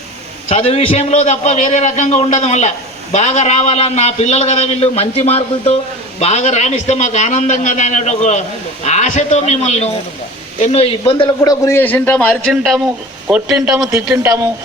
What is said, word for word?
చదువు విషయంలో తప్ప వేరే రకంగా ఉండదు. మళ్ళీ బాగా రావాలని నా పిల్లలు కదా వీళ్ళు మంచి మార్కులతో బాగా రాణిస్తే మాకు ఆనందంగా అనే ఒక ఆశతో మిమ్మల్ని ఎన్నో ఇబ్బందులకు కూడా గురి చేసి ఉంటాము, అరిచింటాము, కొట్టింటాము, తిట్టింటాము.